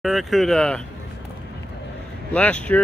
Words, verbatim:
Barracuda. Last year